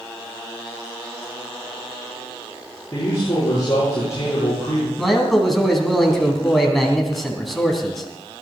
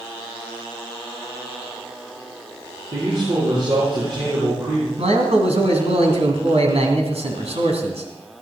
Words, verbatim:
The useful results obtainable pre- My uncle was always willing to employ magnificent resources.